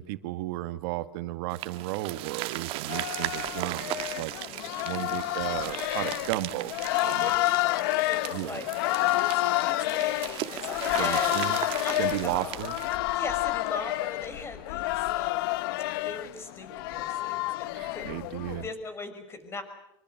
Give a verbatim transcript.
people who were involved in the rock and roll world. It was a mixed single genre. It's like one big uh, pot of gumbo. Yeah. Cindy Lauper. Yes, Cindy Lauper. They had these uh, very distinctive voices. They did. There's no way you could not